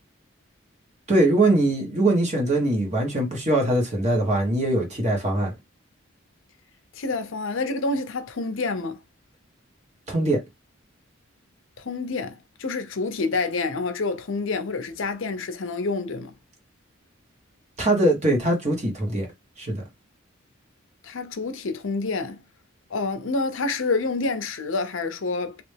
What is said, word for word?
对，如果你如果你选择你完全不需要它的存在的话，你也有替代方案，替代方案，那这个东西它通电吗？通电。通电就是主体带电，然后只有通电或者是加电池才能用，对吗？它的，对，它主体通电，是的。它主体通电，哦、那它是用电池的，还是说